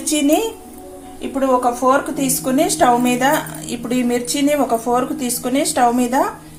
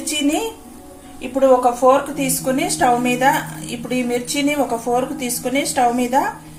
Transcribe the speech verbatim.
మిర్చిని ఇప్పుడు ఒక ఫోర్క్ తీసుకుని స్టవ్ మీద ఇప్పుడు ఈ మిర్చిని ఒక ఫోర్క్ తీసుకుని స్టవ్ మీద